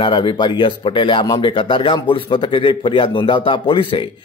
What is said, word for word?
વેપારી યશ પટેલે આ મામલે કતારગામ પોલીસ મથકે જઈ ફરિયાદ નોંધાવતા પોલીસે